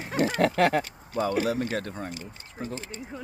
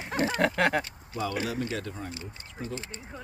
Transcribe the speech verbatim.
Wow, let me get a different angle. Sprinkle.